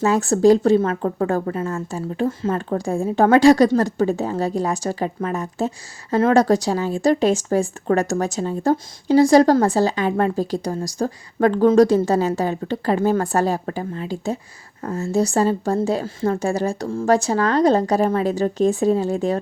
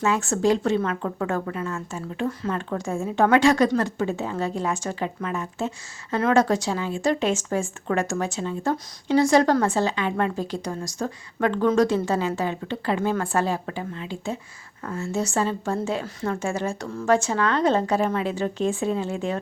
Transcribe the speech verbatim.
Snacks bhelpuri ಮಾಡ್ಕೊಟ್ಬಿಟ್ಟು ಹೋಗ್ಬಿಡೋಣ ಅಂತ ಅಂದ್ಬಿಟ್ಟು ಮಾಡ್ಕೊಡ್ತಾ ಇದ್ದೀನಿ. ಟೊಮೆಟೊ ಹಾಕೋದು ಮರ್ತ್ಬಿಟ್ಟಿದ್ದೆ, ಹಂಗಾಗಿ ಲಾಸ್ಟಲ್ಲಿ ಕಟ್ ಮಾಡಿ ಹಾಕ್ತೆ. ನೋಡೋಕ್ಕೂ ಚೆನ್ನಾಗಿತ್ತು, ಟೇಸ್ಟ್ ವೈಸ್ ಕೂಡ ತುಂಬ ಚೆನ್ನಾಗಿತ್ತು. ಇನ್ನೊಂದು ಸ್ವಲ್ಪ ಮಸಾಲೆ ಆ್ಯಡ್ ಮಾಡಬೇಕಿತ್ತು ಅನ್ನಿಸ್ತು, ಬಟ್ ಗುಂಡು ತಿಂತಾನೆ ಅಂತ ಹೇಳ್ಬಿಟ್ಟು ಕಡಿಮೆ ಮಸಾಲೆ ಹಾಕ್ಬಿಟ್ಟೆ ಮಾಡಿದ್ದೆ. ದೇವಸ್ಥಾನಕ್ಕೆ ಬಂದೆ, ನೋಡ್ತಾ ಇದ್ರಲ್ಲ ತುಂಬ ಚೆನ್ನಾಗಿ ಅಲಂಕಾರ ಮಾಡಿದರು ಕೇಸರಿನಲ್ಲಿ ದೇವ್ರ